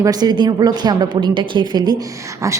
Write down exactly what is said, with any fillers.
অ্যানিভার্সারির দিন উপলক্ষে আমরা পুডিংটা খেয়ে ফেলি। আশা